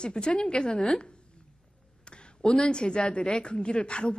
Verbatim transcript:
부처님께서는 오는 제자들의 근기를 바로